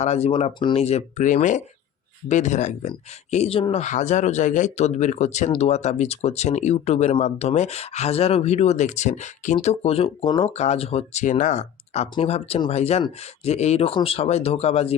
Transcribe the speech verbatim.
সারা জীবন আপনি নিজে প্রেমে বেঁধে রাখবেন। এই জন্য হাজারো জায়গায় তদবির করছেন, দোয়া তাবিজ করছেন, ইউটিউবের মাধ্যমে হাজারো ভিডিও দেখছেন, কিন্তু কোনো কাজ হচ্ছে না। আপনি ভাবছেন ভাইজান যে এই রকম সবাই ধোঁকাবাজি